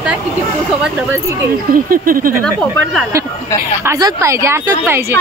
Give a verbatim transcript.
की चिपकू सोबत double seat आहे. पोपट झाला. असंच पाहिजे, असंच पाहिजे.